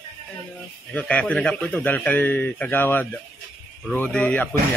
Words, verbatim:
ano, kaya tinanggap ko ito dahil kay Kagawad Rudy Acuña.